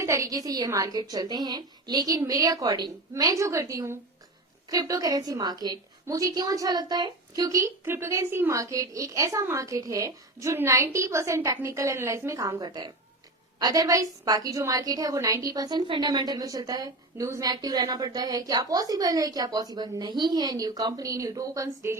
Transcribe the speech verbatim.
तरीके से ये मार्केट चलते हैं, लेकिन मेरे अकॉर्डिंग मैं जो करती हूँ क्रिप्टो करेंसी मार्केट, मुझे क्यों अच्छा लगता है, क्योंकि क्रिप्टो करेंसी मार्केट एक ऐसा मार्केट है जो नब्बे परसेंट टेक्निकल एनालिसिस में काम करता है। अदरवाइज बाकी जो मार्केट है वो नब्बे परसेंट फंडामेंटल में चलता है। न्यूज में एक्टिव रहना पड़ता है, क्या पॉसिबल है क्या पॉसिबल नहीं है, न्यू कंपनी, न्यू टोकन्स,